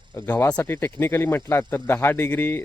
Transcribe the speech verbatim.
गव्हासाठी टेक्निकली म्हटलात तर दहा डिग्री